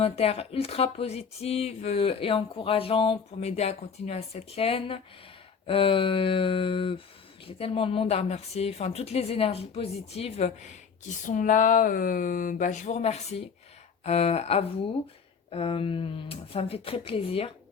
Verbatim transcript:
Commentaires ultra positifs et encourageants pour m'aider à continuer à cette laine. Euh, j'ai tellement de monde à remercier. Enfin, toutes les énergies positives qui sont là, euh, bah, je vous remercie. Euh, à vous. Euh, ça me fait très plaisir.